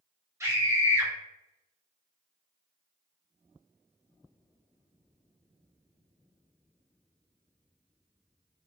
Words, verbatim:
(no speech)